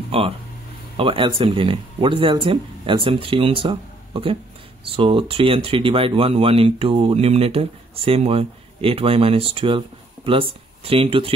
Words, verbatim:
और अब एलसीएम लिने. What is LCM? LCM three हुन्छ. Okay, so three and three divide one, one into numerator, same way eight y minus twelve plus three into three